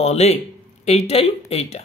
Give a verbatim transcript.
বলে এইটাই এইটা।